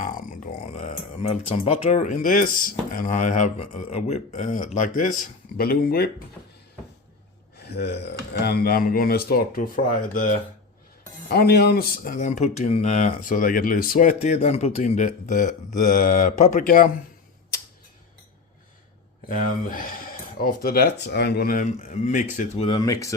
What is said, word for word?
I'm gonna melt some butter in this, and I have a, a whip uh, like this, balloon whip, uh, and I'm gonna start to fry the onions, and then put in uh, so they get a little sweaty. Then put in the the, the paprika, and after that I'm gonna mix it with a mixer.